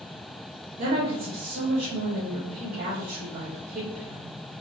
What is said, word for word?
Then I could see so much more than your pink apple tree by the pavement.